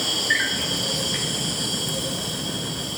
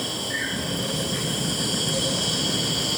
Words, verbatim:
(no speech)